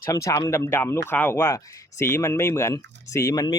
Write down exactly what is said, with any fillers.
ช้ำๆดำๆลูกค้าบอกว่าสีมันไม่เหมือนสีมันไม่